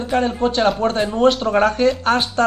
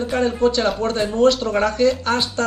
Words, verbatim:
acercar el coche a la puerta de nuestro garaje hasta